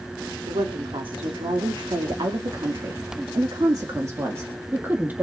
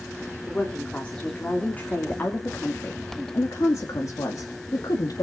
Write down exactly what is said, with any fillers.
The working classes were driving trade out of the country, and the consequence was we couldn't